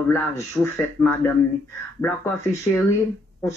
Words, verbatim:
La jou fête madame ni. Black Coffee chérie, on